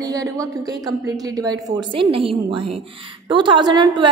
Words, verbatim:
Year हुआ क्योंकि ये कम्प्लीटली डिवाइड फोर से नहीं हुआ है। Two thousand twelve